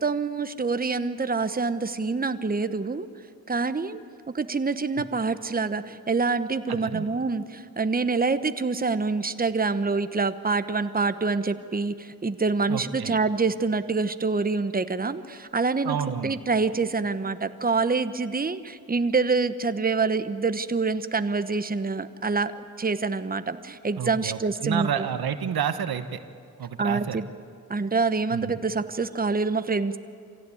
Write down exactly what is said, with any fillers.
మొత్తం స్టోరీ అంతా రాసేంత సీన్ నాకు లేదు. కానీ ఒక చిన్న చిన్న పార్ట్స్ లాగా ఎలా అంటే ఇప్పుడు అదేనండి. మనము ఆహ్, నేనెలా అయితే చూసానో ఇన్‌స్టాగ్రామ్‌లో ఇట్లా పార్ట్ వన్, పార్ట్ టూ అని చెప్పి ఇద్దరు మనుషులు ఓకే. చాట్ చేస్తున్నట్టుగా స్టోరీ ఉంటాయి కదా! అలా నేనొకసారి అవునవును. ట్రై చేశాననమాట. కాలేజ్‌ది ఇంటర్ చదివే వాళ్ళ ఇద్దరు స్టూడెంట్స్ కన్వర్జేషన్ అలా చేశాననమాట. ఓకే. ఎగ్జామ్ ఒక స్ట్రెస్ చిన్న ర మీద. రైటింగ్ రాసారయితే. ఒకటి ఆ! రాసారు. చెప్ అంటే అదేమంత హ్మ్. పెద్ద సక్సెస్ కాలేదు. మా ఫ్రెండ్స్